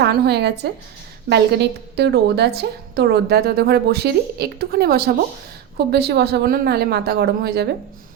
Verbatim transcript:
টান হয়ে গেছে, ব্যালকনি একটু রোদ আছে, তো রোদটা তোদের ঘরে বসিয়ে দিই, একটুখানি বসাবো, খুব বেশি বসাবো না, নাহলে মাথা গরম হয়ে যাবে।